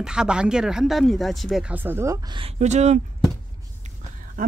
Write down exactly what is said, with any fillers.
다 만개를 한답니다. 집에 가서도. 요즘